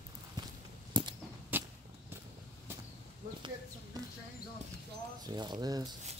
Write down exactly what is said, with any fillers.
Let's get some new chains on some saws. See how it is.